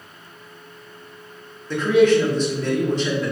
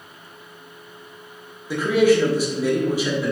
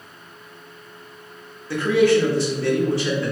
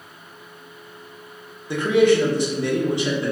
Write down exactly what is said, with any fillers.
The creation of this committee, which had been